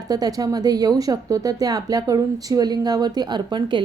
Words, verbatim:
त्याच्यामध्ये येऊ शकतो तर ते आपल्याकडून शिवलिंगावरती अर्पण केलं